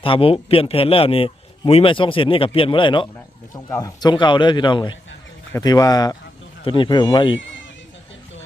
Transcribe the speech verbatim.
ถ้าบ่เปลี่ยนแผนแล้วนี่มุ้ยไม้สองเส้นนี่ก็เปลี่ยนบ่ได้เนาะบ่ได้เป็นทรงเก่าทรงเก่าเด้อพี่น้องเอ้ยก็ถือว่าตัวนี้เพิ่มมาอีก